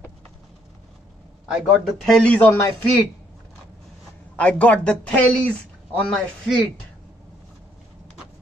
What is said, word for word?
I got the thellies on my feet. I got the thellies on my feet.